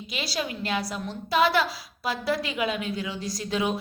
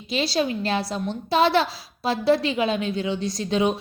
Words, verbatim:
ಕೇಶವಿನ್ಯಾಸ ಮುಂತಾದ ಪದ್ಧತಿಗಳನ್ನು ವಿರೋಧಿಸಿದರು.